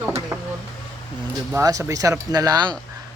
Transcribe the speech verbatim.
Diba? Sabay sarap na lang.